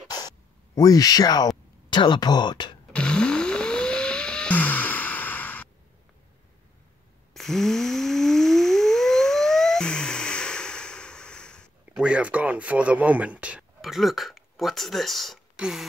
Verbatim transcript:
We shall teleport. We have gone for the moment. But look, what's this?